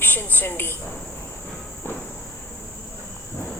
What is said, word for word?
వీక్షించండి.